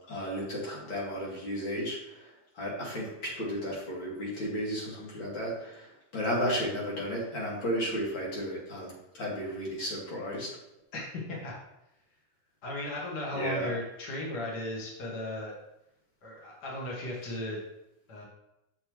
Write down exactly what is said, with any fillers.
uh, looked at the amount of usage. I, I think people do that for a weekly basis or something like that. But I've actually never done it, and I'm pretty sure if I do it, I'll, I'd be really surprised. Yeah. I mean, I don't know how long Yeah. their train ride is, but uh, or I I don't know if you have to. Uh,